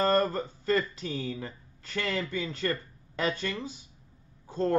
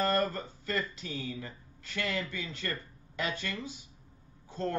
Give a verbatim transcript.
of fifteen championship etchings. Core